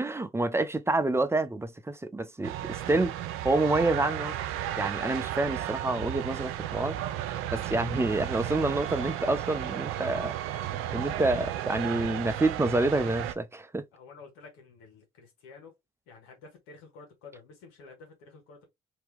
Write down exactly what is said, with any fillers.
وما تعبش التعب اللي هو تعبه، بس في نفس بس still هو مميز عنه. يعني أنا مش فاهم الصراحة وجهة نظرك في الحوار، بس يعني إحنا وصلنا لنقطة إن أنت أصلًا إن أنت إن أنت يعني نفيت نظريتك بنفسك. هو أنا قُلت لك إن ال كريستيانو يعني هداف التاريخي لكرة القدم، ميسي مش الهداف التاريخي لكرة